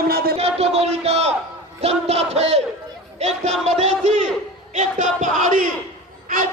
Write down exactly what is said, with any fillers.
Category का जनता थे, एक था मधेसी, एक था पहाड़ी।